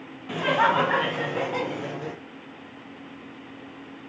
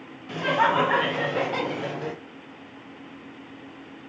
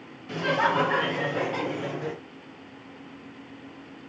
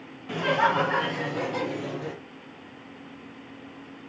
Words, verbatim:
(no speech)